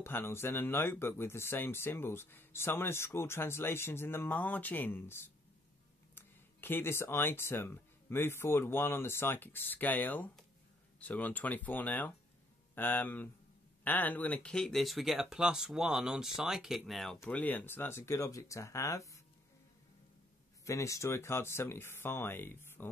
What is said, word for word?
panels, then a notebook with the same symbols. Someone has scrawled translations in the margins. Keep this item. Move forward one on the psychic scale. So we're on twenty-four now. Um, and we're going to keep this. We get a plus one on psychic now. Brilliant. So that's a good object to have. Finish story card seventy-five. Oh.